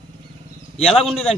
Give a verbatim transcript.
ఎలా ఉండేదంటే